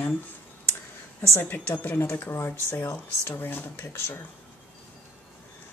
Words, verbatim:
This I picked up at another garage sale, just a random picture.